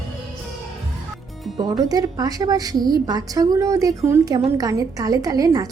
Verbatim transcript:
বড়দের পাশাপাশি বাচ্চাগুলোও দেখুন কেমন গানের তালে তালে নাচ